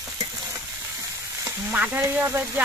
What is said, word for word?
মাঝারি হবে